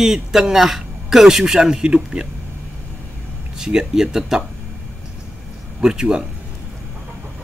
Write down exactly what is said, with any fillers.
di tengah kesusahan hidupnya, sehingga ia tetap berjuang